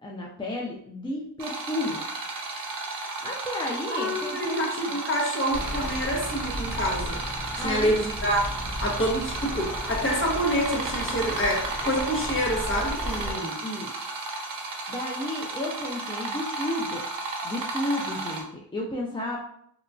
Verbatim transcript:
na pele de perfume. Até aí... O cachorro também era assim aqui em casa. Tinha leite de gato. A todo tipo, até sabonete ele tinha cheiro, é, coisa com cheiro, sabe? Hum. Daí eu pensei de tudo, de tudo, gente. Eu pensava,